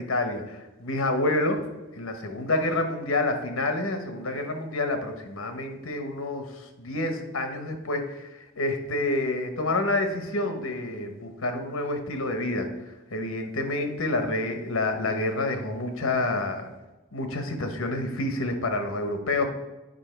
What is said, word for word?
Italia. Mis abuelos, en la Segunda Guerra Mundial, a finales de la Segunda Guerra Mundial, aproximadamente unos diez años después, este, tomaron la decisión de buscar un nuevo estilo de vida. Evidentemente, la, re, la, la guerra dejó mucha, muchas situaciones difíciles para los europeos.